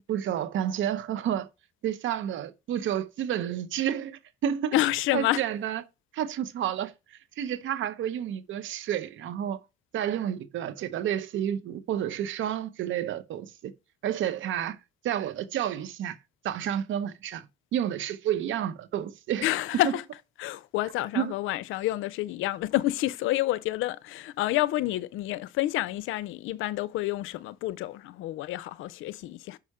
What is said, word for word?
步骤，感觉和我对象的步骤基本一致，哦，是太吗？简单，太粗糙了，甚至他还会用一个水，然后再用一个这个类似于乳或者是霜之类的东西，而且他在我的教育下，早上和晚上用的是不一样的东西。我早上和晚上用的是一样的东西，所以我觉得，呃，要不你你分享一下你一般都会用什么步骤，然后我也好好学习一下。